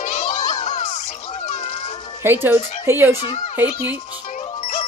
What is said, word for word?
Hey Toads, hey Yoshi, hey Peach.